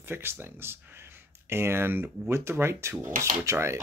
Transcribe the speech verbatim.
fix things. And with the right tools, which I